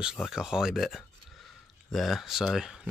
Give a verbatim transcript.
Just like a high bit there, so